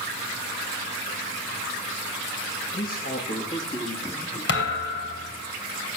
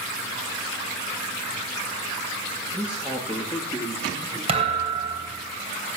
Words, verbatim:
This offer has been